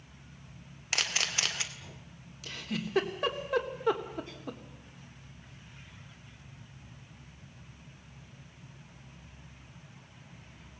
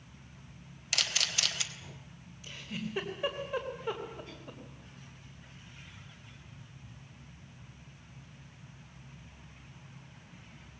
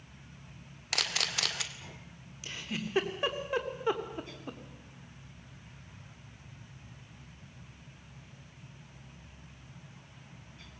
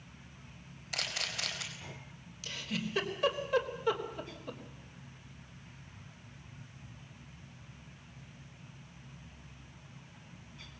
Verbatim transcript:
(no speech)